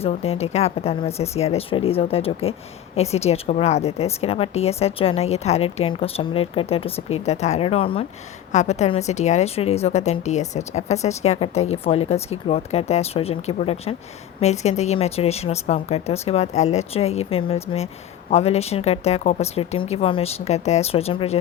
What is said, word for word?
होते हैं, ठीक है, हाइपोथैलेमस या रेस्ट रिलीज होता है जो कि ए सी टी एच को बढ़ा देता है। इसके अलावा टी एस एच जो है ना ये थायराइड ग्लैंड को स्टिमुलेट करता है to secret the thyroid hormone. Hypothalamus से टी आर एच रिलीज होगा, then T S H. F S H क्या करता है, ये फॉलिकल्स की ग्रोथ करता है, एस्ट्रोजन की प्रोडक्शन, मेल्स के अंदर ये मैचुरेशन ऑफ स्पर्म करता है। उसके बाद एल एच जो है ये फीमेल्स में ओवुलेशन करता है, कॉर्पस ल्यूटियम की फॉर्मेशन करता है, एस्ट्रोजन